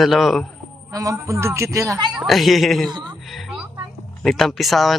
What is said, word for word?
Hello. Naman pundog cute yan ah. Ay. Nagtampisawan.